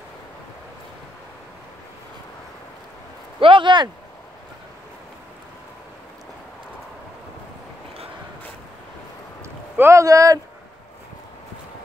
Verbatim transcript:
Rogan! Rogan!